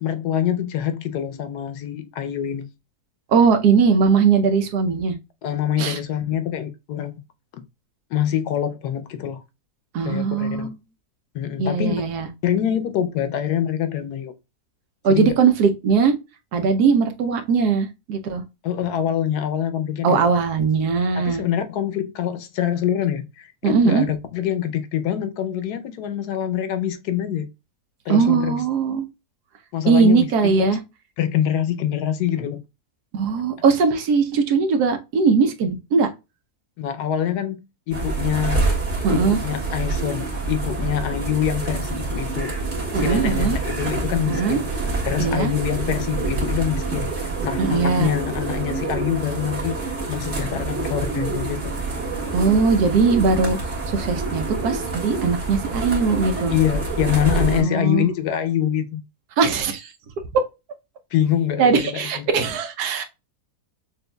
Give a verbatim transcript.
mertuanya tuh jahat gitu loh sama si Ayu ini. Oh, ini mamahnya dari suaminya. Uh, mamanya dari suaminya tuh kayak kurang masih kolot banget gitu loh. Kayak oh. Korea. Mm-hmm. Ya, tapi ya, ya. akhirnya itu tobat, akhirnya mereka damai kok. Oh, jadi, jadi konfliknya ada di mertuanya gitu. Oh, awalnya, awalnya konfliknya. Oh, awalnya. Tapi sebenarnya konflik kalau secara keseluruhan ya, kan nggak mm-hmm. ada konflik yang gede-gede banget. Konfliknya tuh cuma masalah mereka miskin aja. Terus menerus. Oh. Masalahnya ini kali ya. Bergenerasi-generasi gitu loh. Oh, oh sampai si cucunya juga ini miskin? Enggak? Nah, awalnya kan ibunya, uh-huh. ibunya Aison, ibunya Ayu yang versi ibu itu, si uh-huh. nenek-nenek itu, itu kan miskin. Terus yeah. Ayu yang versi ibu itu kan miskin. Nah, yeah. anaknya, anaknya si Ayu baru nanti mensejahterakan keluarga gitu. Oh, jadi baru suksesnya itu pas di anaknya si Ayu gitu. Iya, yang mana anaknya si Ayu ini juga Ayu gitu. Bingung nggak? Jadi